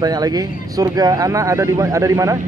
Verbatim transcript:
Tanya lagi, surga anak ada di ada di mana?